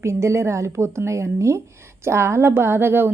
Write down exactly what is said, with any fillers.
పిందెలే రాలిపోతున్నాయి అన్నీ. చాలా బాధగా ఉంది.